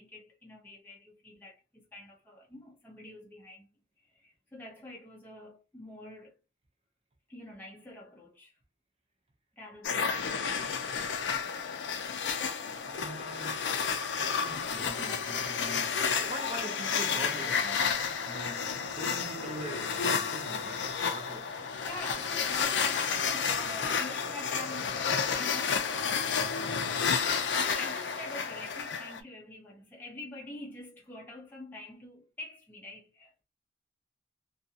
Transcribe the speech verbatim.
make it in a way where you feel that he's kind of a, you know, somebody who's behind me. So that's why it was a more, you know, nicer approach rather than Why, why do people want it? I mean, certain people uh, feel it is nice. Okay. yeah, absolutely. But uh, you should have done, you know, I just said, okay, let me thank you, everyone. So everybody just got out some time to text me, right?